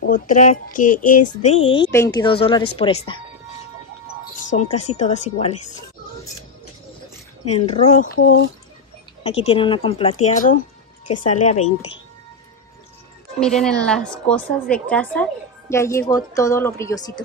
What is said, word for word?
Otra que es de veintidós dólares por esta. Son casi todas iguales. En rojo. Aquí tiene una con plateado que sale a veinte. Miren, en las cosas de casa ya llegó todo lo brillosito.